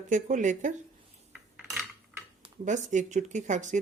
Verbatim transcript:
को लेकर बस एक चुटकी खाक